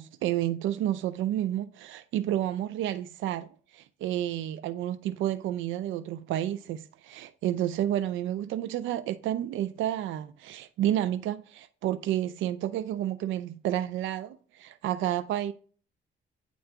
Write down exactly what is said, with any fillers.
eventos nosotros mismos y probamos realizar eh, algunos tipos de comida de otros países. Entonces, bueno, a mí me gusta mucho esta, esta, esta dinámica porque siento que, que como que me traslado a cada país